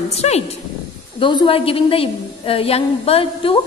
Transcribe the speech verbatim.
right? Those who are giving the uh, young birth to